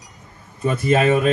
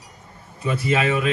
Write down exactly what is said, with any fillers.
Chua thi ayo re